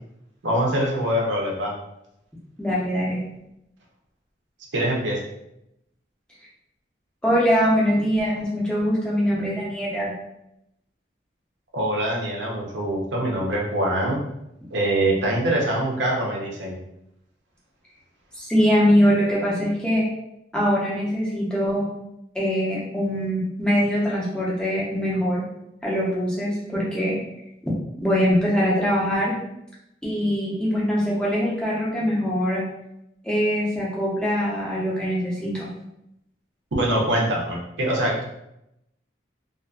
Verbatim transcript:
Vamos a hacer ese juego de roles, va. Dale, dale. Si quieres, empieza. Hola, buenos días, mucho gusto, mi nombre es Daniela. Hola, Daniela, mucho gusto. Mi nombre es Juan. Eh, ¿estás interesado en un carro? Me dicen. Sí, amigo, lo que pasa es que ahora necesito eh, un medio de transporte mejor a los buses porque voy a empezar a trabajar y, y pues no sé cuál es el carro que mejor eh, se acopla a lo que necesito. Bueno, cuéntame. ¿Qué- o sea,